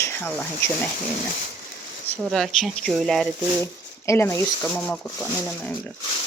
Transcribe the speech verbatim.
Allahın köməkliyindən. Sonra kənd göyləridir. Eləmə Yuska, mama qurban, eləmə ömrüm.